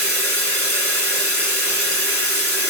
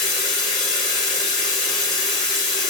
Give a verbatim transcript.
(no speech)